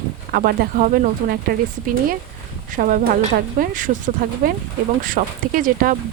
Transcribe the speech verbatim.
আবার দেখা হবে নতুন একটা রেসিপি নিয়ে। সবাই ভালো থাকবেন, সুস্থ থাকবেন এবং সব থেকে যেটা